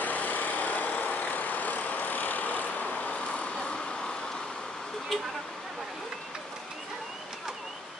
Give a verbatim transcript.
(no speech)